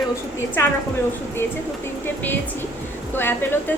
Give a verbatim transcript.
ওষুধ দিয়ে চার রকমের ওষুধ দিয়েছে, তো তিনটে পেয়েছি। তো অ্যাপেলোতে